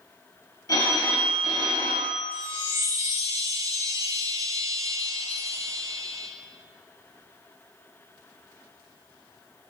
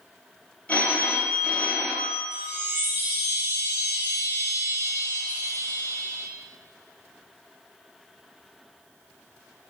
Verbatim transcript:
(no speech)